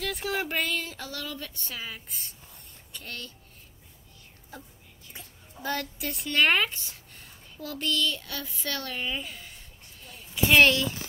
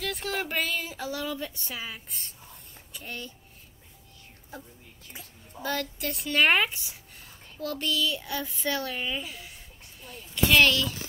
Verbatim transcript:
just gonna bring a little bit snacks, okay? Uh, but the snacks will be a filler, okay?